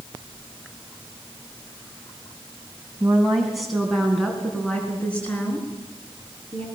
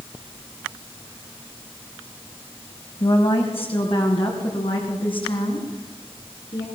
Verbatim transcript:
Your life is still bound up with the life of this town?